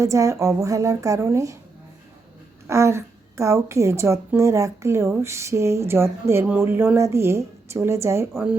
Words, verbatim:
যায় অবহেলার কারণে। আর কাউকে যত্নে রাখলেও সেই যত্নের মূল্য না দিয়ে চলে যায় অন্য